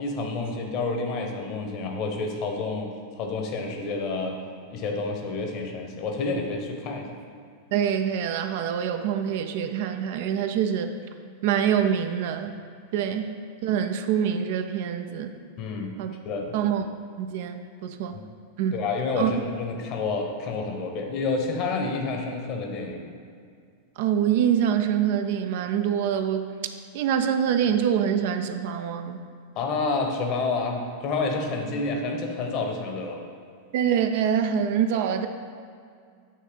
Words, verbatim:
一层梦境掉入另外一层梦境，然后去操纵操纵现实世界的一些东西，我觉得挺神奇。我推荐你可以去看一下。可以可以的，好的，我有空可以去看看，因为它确实蛮有名的，对，就很出名这个片子。嗯，好，《盗梦空间》不错。嗯，对啊，因为我真的真的看过看过很多遍。有其他让你印象深刻的电影？哦，我印象深刻的电影蛮多的。我印象深刻的电影就我很喜欢《指环王》。啊，《指环王》，《指环王》也是很经典，很很早之前了，对吧？对对对，很早了。